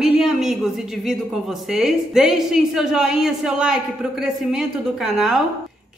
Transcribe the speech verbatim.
Família e amigos, e divido com vocês. Deixem seu joinha, seu like para o crescimento do canal.